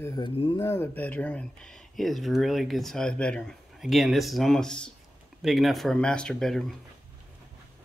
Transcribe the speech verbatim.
Another bedroom, and it is a really good sized bedroom. Again, this is almost big enough for a master bedroom.